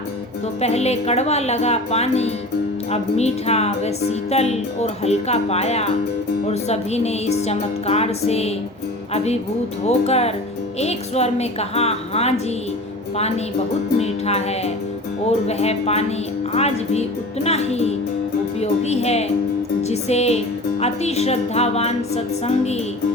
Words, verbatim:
तो पहले कड़वा लगा पानी, अब मीठा व शीतल और हल्का पाया। और सभी ने इस चमत्कार से अभिभूत होकर एक स्वर में कहा, हाँ जी, पानी बहुत मीठा है और वह पानी आज भी उतना ही उपयोगी है जिसे अति श्रद्धावान सत्संगी